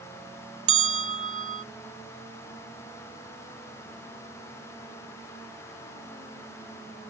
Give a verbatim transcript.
(no speech)